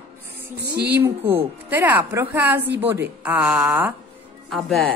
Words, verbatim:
Přímku, která prochází body A a B.